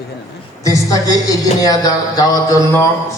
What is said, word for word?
দেশটাকে এগিয়ে নিয়ে যাওয়ার জন্য